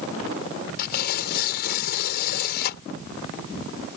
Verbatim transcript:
(no speech)